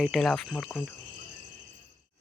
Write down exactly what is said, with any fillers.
ಲೈಟೆಲ್ಲ of ಮಾಡ್ಕೊಂಡು